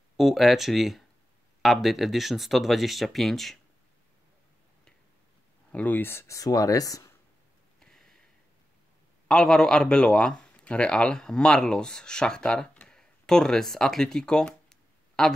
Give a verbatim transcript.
U E, czyli Update Edition sto dwadzieścia pięć. Luis Suarez. Alvaro Arbeloa, Real. Marlos, Szachtar. Torres, Atletico.